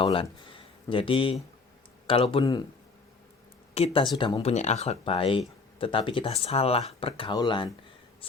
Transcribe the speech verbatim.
pergaulan. Jadi kalaupun kita sudah mempunyai akhlak baik, tetapi kita salah pergaulan,